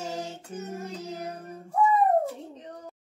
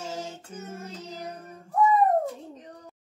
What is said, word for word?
to you.